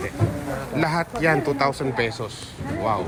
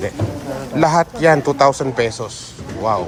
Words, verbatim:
Lahat yan, two thousand pesos. Wow.